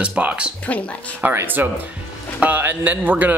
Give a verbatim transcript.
this box. Pretty much. All right, so, uh, and then we're gonna